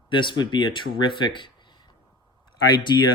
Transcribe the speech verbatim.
this would be a terrific idea